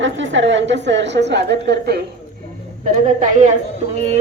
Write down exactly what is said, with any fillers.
सर्वांचे सहर्ष स्वागत करते. तर ताई आज तुम्ही